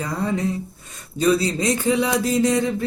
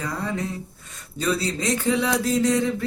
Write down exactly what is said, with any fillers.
জানে যদি মেঘলা দিনের